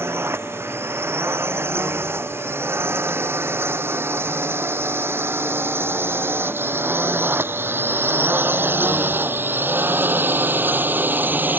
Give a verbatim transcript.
(no speech)